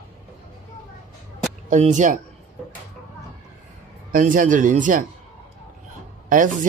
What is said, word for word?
N 线 ，N 线这是零线 ，S 线。